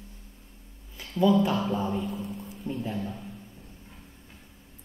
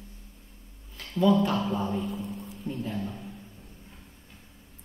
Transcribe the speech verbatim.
Van táplálékunk minden nap.